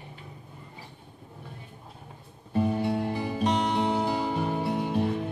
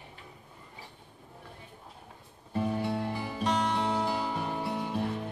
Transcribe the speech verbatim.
(no speech)